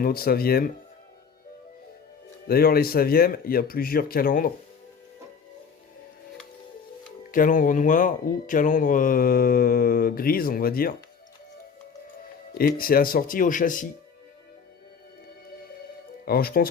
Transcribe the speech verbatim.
Une autre Saviem. D'ailleurs, les Saviem, il y a plusieurs calandres. Calandre noir ou calandre euh, grise, on va dire. Et c'est assorti au châssis. Alors je pense